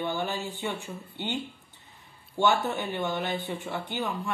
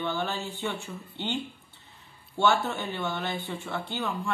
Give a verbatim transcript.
elevado a la dieciocho y cuatro elevado a la dieciocho. Aquí vamos a